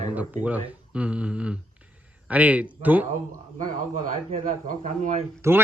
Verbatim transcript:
มันตะปูแล้วอืมอืมอืมอันนี้ถุงมันเอามาหลายเท่าละสองสามหน่วยถุง